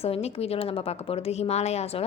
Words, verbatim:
so இன்றைக்கி வீடியோவில் நம்ம பார்க்க போகிறது ஹிமாலயாஸோட